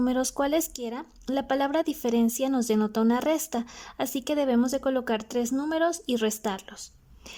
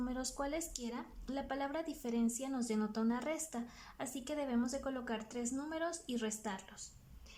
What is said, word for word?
números cualesquiera, la palabra diferencia nos denota una resta, así que debemos de colocar tres números y restarlos.